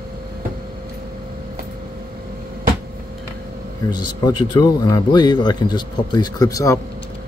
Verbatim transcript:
Here's a spodger tool, and I believe I can just pop these clips up